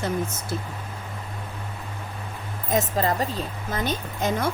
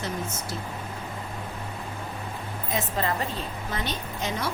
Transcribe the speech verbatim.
समिष्टि S बराबर ये माने एन ऑफ